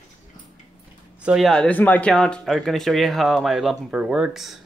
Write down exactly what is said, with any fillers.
So yeah, this is my account. I'm gonna show you how my lump bumper works.